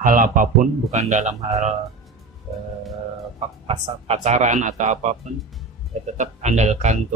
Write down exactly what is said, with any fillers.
hal apapun, bukan dalam hal eh, pacaran atau apapun, ya tetap andalkan